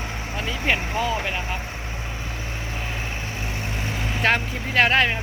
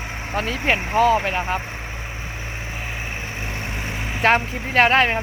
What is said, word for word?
ตอนนี้เปลี่ยนท่อไปแล้วครับจำคลิปที่แล้วได้ไหมครับ